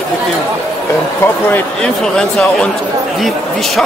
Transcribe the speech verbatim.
mit dem ähm, Corporate Influencer und wie, wie schafft